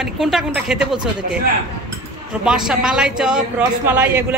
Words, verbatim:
কোনটা কোনটা খেতে বলছো ওদেরকে? বাসা মালাই চপ, রসমালাই এগুলো